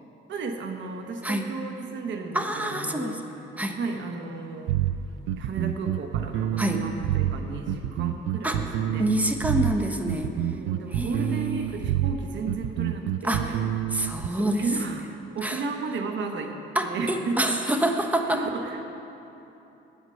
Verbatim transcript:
そうです。あの、私はい。東京に住んでるんですけどああ、そうなんです。も、はい。はい、あの、羽田空港から鹿児はい。島までがにじかんくらいですかあ、ね。にじかんなんですね。もうでもへゴールデンウィークで飛行機全然取れなくて、あ、そうで沖縄すよね。沖縄までわざわざ行っあ、て え